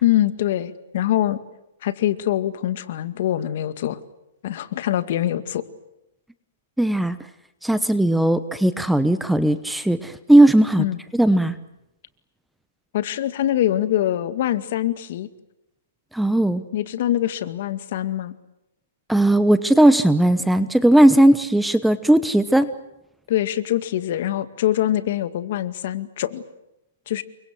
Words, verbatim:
嗯，对，然后还可以坐乌篷船，不过我们没有坐，然后看到别人有坐。对呀，下次旅游可以考虑考虑去。那有什么好嗯，吃的吗？好吃的，它那个有那个万三蹄，哦，你知道那个沈万三吗？呃，我知道沈万三，这个万三蹄是个猪蹄子。对，是猪蹄子，然后周庄那边有个万三种，就是